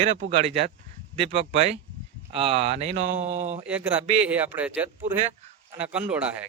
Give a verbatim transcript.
ઘેરે પુગાડી જાત દીપકભાઈ અને એનો એગ્રા બે હે આપણે જેતપુર હે અને કંડોળા હે